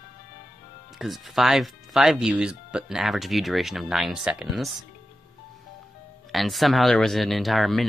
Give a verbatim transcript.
Because five, five views, but an average view duration of nine seconds. And somehow there was an entire minute